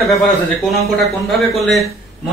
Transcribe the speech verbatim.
ব্যাপার আছে যে কোন অঙ্কটা কোন ভাবে করলে